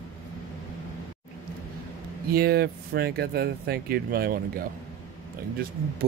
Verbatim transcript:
Yeah, Frank, I, th- I think you'd might want to go. Like, just